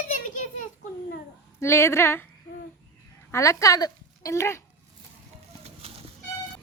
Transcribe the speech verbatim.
లేదురా అలా కాదు వెళ్ళరా